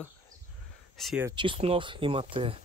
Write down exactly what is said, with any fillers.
si je čisto nov, imate